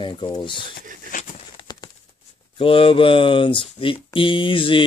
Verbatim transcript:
ankles. Glow bones, the easy